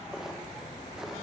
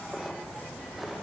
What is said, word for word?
(no speech)